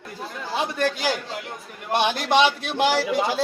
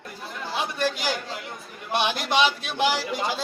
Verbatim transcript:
अब देखिए पहली बात की मैं पिछले